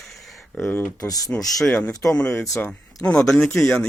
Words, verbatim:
Тобто, ну, шия не втомлюється. Ну, на дальняки я не